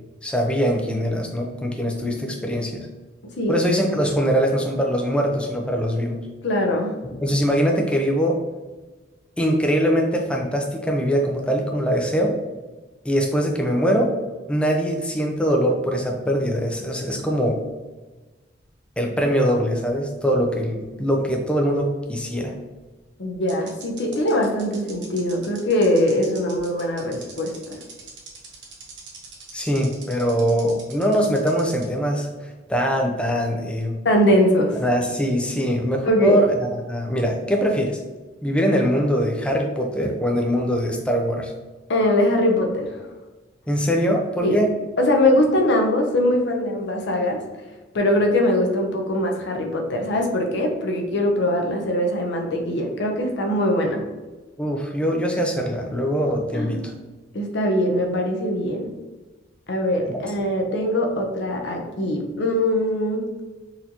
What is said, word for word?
sabían quién eras, ¿no? Con quienes tuviste experiencias. Por eso Sí, dicen que los funerales no son para los muertos, sino para los vivos. claro. Entonces imagínate que vivo increíblemente fantástica mi vida como tal y como la deseo, y después de que me muero, nadie siente dolor por esa pérdida. Es, es, es como el premio doble, ¿sabes? Todo lo que, lo que todo el mundo quisiera. Ya, sí, ti- tiene bastante sentido. Creo que es una muy buena respuesta. Sí, pero no nos metamos en temas tan, tan... eh, Tan densos. ah, sí, sí, mejor... Ok. ah, ah, mira, ¿qué prefieres? ¿Vivir en el mundo de Harry Potter o en el mundo de Star Wars? Eh, de Harry Potter. ¿En serio? ¿Por Sí. qué? O sea, me gustan ambos, soy muy fan de ambas sagas, pero creo que me gusta un poco más Harry Potter. ¿Sabes por qué? Porque quiero probar la cerveza de mantequilla. Creo que está muy buena. Uf, yo, yo sé hacerla, luego te invito. Está bien, me parece bien. A ver, Vas. eh, tengo otra aquí. Mm,